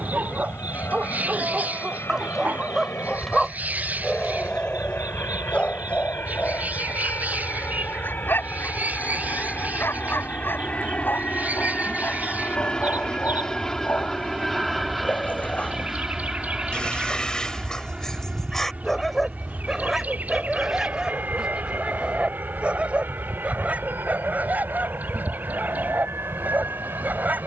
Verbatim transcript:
(no speech)